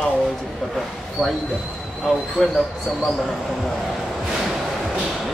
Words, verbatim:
waweze kupata faida au kwenda sambamba na mtandao.